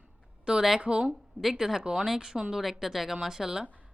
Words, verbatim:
তো দেখো, দেখতে থাকো। অনেক সুন্দর একটা জায়গা মাশাআল্লাহ।